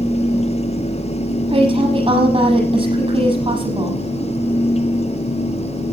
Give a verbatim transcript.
Pray tell me all about it as quickly as possible.